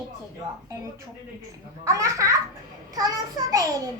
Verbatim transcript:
geliyor. Evet, çok güçlü. Ama halk tanısı da eridi.